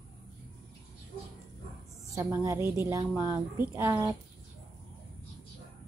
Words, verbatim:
Sa mga ready lang mag-pick up.